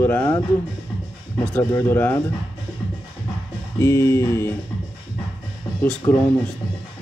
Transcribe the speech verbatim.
dourado, mostrador dourado, e os cronos